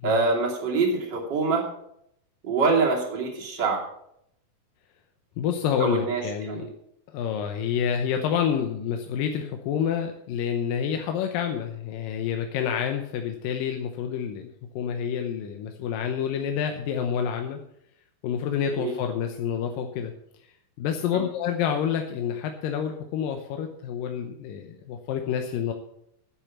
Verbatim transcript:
آآ مسؤولية الحكومة والّا مسؤولية الشعب بُص أو هاقول لك، الناس يعني؟ يعني آه، هي هي طبعًا مسؤولية الحكومة لإن هي حدائق عامة، هي مكان عام، فبالتالي المفروض ال الحكومة هي المسؤولة عنه، لإن ده دي أموال عامة، والمفروض إن هي توفّر جميل. ناس للنضافة وكده. بس برضه إمم. هارجع أقول لك إن حتى لو الحكومة وفّرت، هو ال وفّرت ناس للنض